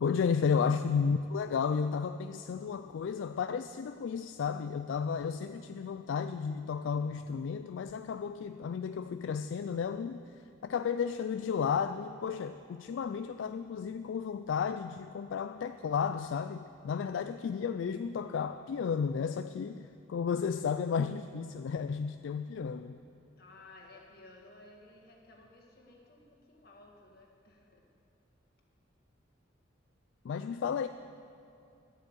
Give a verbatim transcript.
Pô, Jennifer, eu acho muito legal. E eu tava pensando uma coisa parecida com isso, sabe? Eu tava, eu sempre tive vontade de tocar algum instrumento, mas acabou que, à medida que eu fui crescendo, né, eu não- acabei deixando de lado. E, poxa, ultimamente eu tava inclusive com vontade de comprar um teclado, sabe? Na verdade, eu queria mesmo tocar piano, né? Só que, como você sabe, é mais difícil, né? A gente ter um piano. Ah, é, piano ele requer um investimento um pouquinho alto, né? Mas me fala aí.